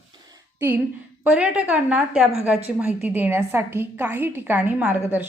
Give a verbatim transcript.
तीन, पर्यटकांना त्या भागाची माहिती देण्यासाठी काही ठिकाणी मार्गदर्शन